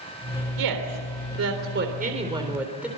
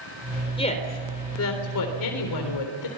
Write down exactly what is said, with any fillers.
Yes, that's what anyone would think.